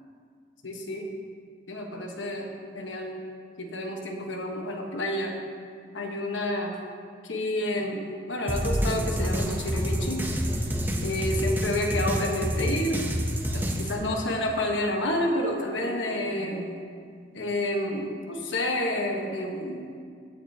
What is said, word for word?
Sí, sí, sí, me parece genial. Aquí tenemos tiempo que no vamos a la playa. Hay una aquí en, bueno, en otro estado que se llama Chiribichi. Y siempre veo que ahora hay gente ir. Quizás no será para el Día de la Madre, pero tal vez de, eh, no sé, de